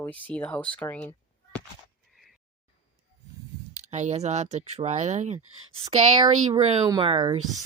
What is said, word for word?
we see the whole screen. I guess I'll have to try that again. Scary rumors.